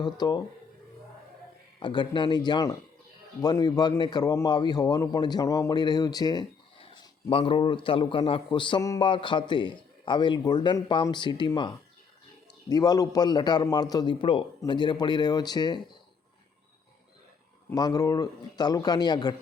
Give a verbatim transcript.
હતો। આ ઘટનાની જાણ વન વિભાગને કરવામાં આવી હોવાનું પણ જાણવા મળી રહ્યું છે। માંગરોળ તાલુકાના કોસંબા ખાતે આવેલ ગોલ્ડન પામ સિટીમાં દિવાલ ઉપર લટાર મારતો દીપડો નજરે પડી રહ્યો છે। માંગરોળ તાલુકાની આ ઘટના